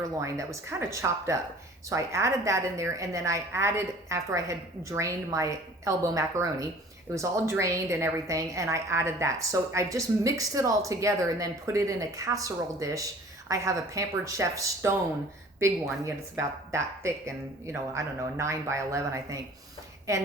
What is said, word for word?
tenderloin that was kind of chopped up. So I added that in there, and then I added, after I had drained my elbow macaroni, it was all drained and everything, and I added that. So I just mixed it all together and then put it in a casserole dish. I have a Pampered Chef stone, big one, you know, it's about that thick, and you know, I don't know, nine by eleven, I think.